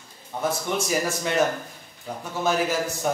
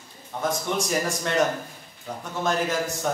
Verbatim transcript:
Our school's youngest madam, Ratnakumari garu